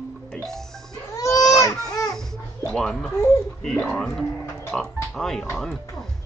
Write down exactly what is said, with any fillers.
Ice. Ice. One. Eon. Uh, ion.